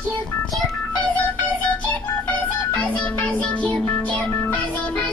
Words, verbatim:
Cute, cute, fuzzy, fuzzy, cute, fuzzy, fuzzy, fuzzy, cute, cute, fuzzy, fuzzy.